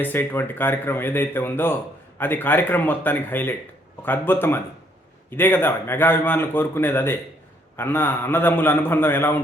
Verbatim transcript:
చేసేటువంటి కార్యక్రమం ఏదైతే ఉందో అది కార్యక్రమం మొత్తానికి హైలైట్, ఒక అద్భుతం. అది ఇదే కదా మెగా అభిమానులు కోరుకునేది, అదే అన్న అన్నదమ్ముల అనుబంధం ఎలా